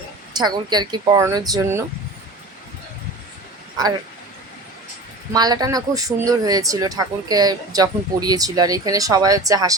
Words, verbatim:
ঠাকুরকে আর কি পরানোর জন্য। আর মালাটা না খুব সুন্দর হয়েছিল ঠাকুরকে যখন পরিয়েছিল। আর এখানে সবাই হচ্ছে হাসি